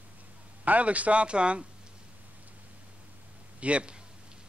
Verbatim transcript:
Eigenlijk staat aan, je hebt